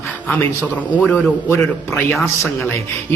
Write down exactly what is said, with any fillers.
ആമേൻ. സ്തോത്രം. ഓരോരോ ഓരോരോ പ്രയാസങ്ങളെ